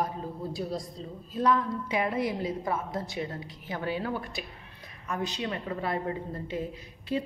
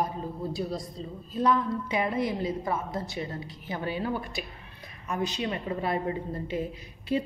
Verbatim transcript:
వారు ఉద్యోగస్తులు ఇలా తేడా ఏం లేదు ప్రార్థన చేయడానికి, ఎవరైనా ఒకటి. ఆ విషయం ఎక్కడ వ్రాయబడిందంటే కీర్తన